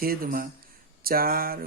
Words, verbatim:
છેદમાં ચાર